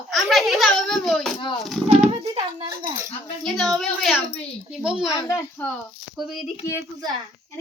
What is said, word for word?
আমরা হিসাবে বই হ্যাঁ হিসাবে দিতাম না আমরা আমরা হিসাবে বই আমি কি বউ আমরা হ্যাঁ কবে দি কি পূজা